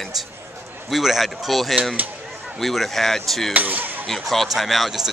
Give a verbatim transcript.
and we would have had to pull him. We would have had to, you know, call timeout just to